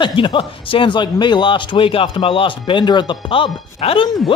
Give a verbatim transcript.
You know, sounds like me last week after my last bender at the pub. Adam,